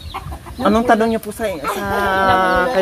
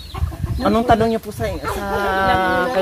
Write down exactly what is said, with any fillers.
Anong tanong niyo po sa sa